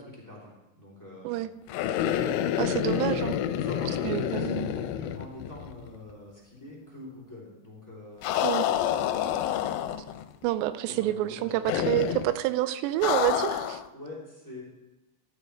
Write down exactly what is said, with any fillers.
truc est perdu. Donc, euh, Ouais. Ah, c'est dommage, hein. ça Parce que marcherait bon. en étant euh, ce qu'il est que Google. Donc, euh, Ouais. Non, bah après, c'est l'évolution qui a pas très, qui a pas très bien suivi, on va dire. ouais, c'est